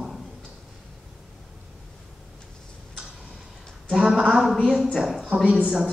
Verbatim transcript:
Det här med arbete har blivit centralt.